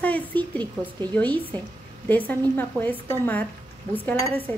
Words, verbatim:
de cítricos que yo hice, de esa misma puedes tomar, busca la receta.